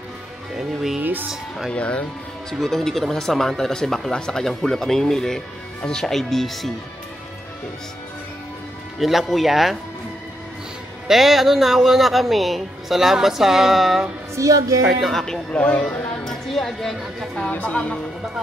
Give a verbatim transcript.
Anyways, ayan. Siguro hindi ko ito masasamahan talaga kasi bakla sa kanyang hulong pamimili. Kasi siya ay busy. Yes. Yun lang kuya. Te, ano na, wala na kami. Salamat ah, sa see you again. Part ng aking vlog. See you again. At saka baka, baka